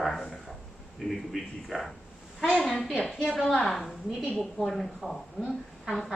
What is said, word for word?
การนั้นนะครับนี่คือวิธีการถ้าอย่างนั้นเปรียบเทียบระหว่างนิติบุคคลของทาง